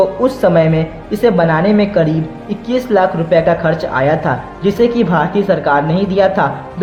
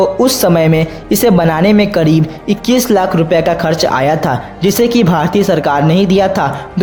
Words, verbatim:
तो उस समय में इसे बनाने में करीब इक्कीस लाख रुपए का खर्च आया था, जिसे कि भारतीय सरकार ने ही दिया था।